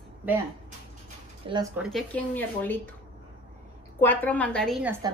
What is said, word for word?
Vean, las corté aquí en mi arbolito. Cuatro mandarinas también.